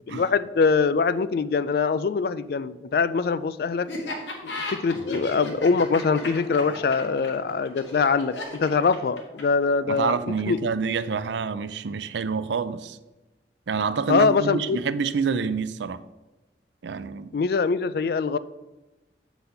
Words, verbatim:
الواحد الواحد ممكن يتجنن، أنا أظن الواحد يتجنن، أنت قاعد مثلًا في وسط أهلك، فكرة أب أمك مثلًا في فكرة وحشة آآ جات لها عنك، أنت تعرفها، ده ده ده هتعرف ممكن نيّتها ي ديّة تبقى حاجة مش مش حلوة خالص، يعني أعتقد إن أنا آه، ما مثلًا أحبش ما تقول أحبش ميزة زي دي الصراحة، يعني ميزة ميزة سيئة للغ